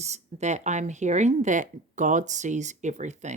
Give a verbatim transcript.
that I'm hearing that God sees everything.